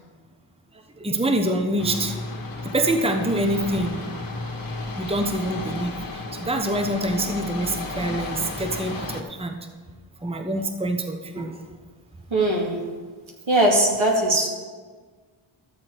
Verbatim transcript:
It's when it's unleashed. The person can do anything you don't even believe. So that's why sometimes you see this domestic violence getting out of hand, from my own point of view. Hmm. Yes, that is.